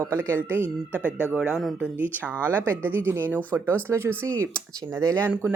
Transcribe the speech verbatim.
లోపలికి వెళ్తే ఇంత పెద్ద గోడౌన్ ఉంటుంది, చాలా పెద్దది. ఇది నేను ఫొటోస్లో చూసి చిన్నదేలే అనుకున్నాను.